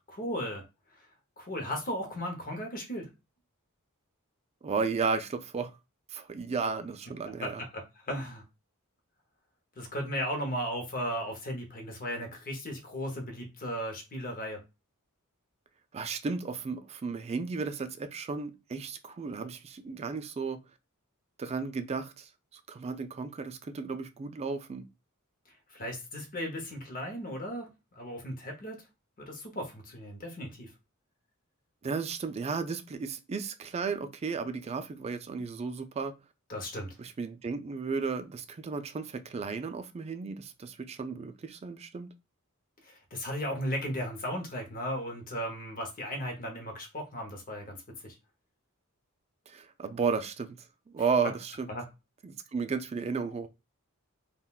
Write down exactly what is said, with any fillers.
Cool, cool. Hast du auch Command Conquer gespielt? Oh ja, ich glaube vor vor Jahren, das ist schon lange her. Das könnten wir ja auch noch mal auf, äh aufs Handy bringen. Das war ja 'ne richtig große, beliebte Spielereihe. Ah, stimmt, auf'm auf'm Handy wäre das als App schon echt cool. Habe ich mich gar nicht so dran gedacht. So Command and Conquer, das könnte, glaube ich, gut laufen. Vielleicht ist das Display 'n bisschen klein, oder? Aber auf'm Tablet würde es super funktionieren, definitiv. Ja, das stimmt. Ja, Display ist ist klein, okay, aber die Grafik war jetzt auch nicht so super, Das stimmt. wo ich mir denken würde, das könnte man schon verkleinern auf'm Handy. Das das wird schon möglich sein bestimmt. Das hatte ja auch 'n legendären Soundtrack, ne? Und, ähm, was die Einheiten dann immer gesprochen haben, das war ja ganz witzig. Ah, boah, das stimmt. Oh, das stimmt. Jetzt kommen mir ganz viele Erinnerungen hoch.